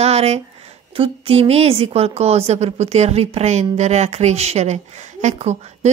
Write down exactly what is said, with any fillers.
tutti i mesi qualcosa per poter riprendere a crescere. Ecco, noi